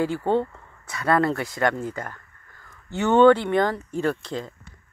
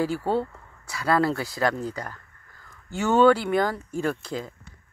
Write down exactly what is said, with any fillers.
내리고 자라는 것이랍니다. 유월이면 이렇게